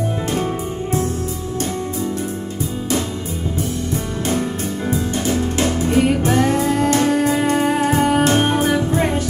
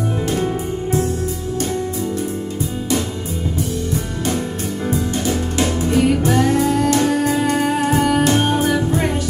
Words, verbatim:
People, the precious